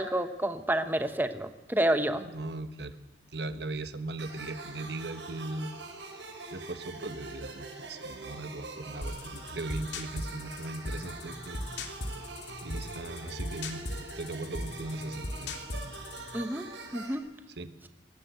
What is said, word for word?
algo como para merecerlo, creo yo. No, claro. La, la belleza es más lotería genética que el esfuerzo propio, digamos. Sí, no, algo formado. Creo que la inteligencia es mucho más interesante que esa, así que estoy de acuerdo contigo en ese sentido. Uh-huh, uh-huh. Sí.